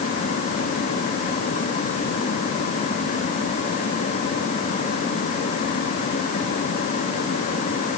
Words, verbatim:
(no speech)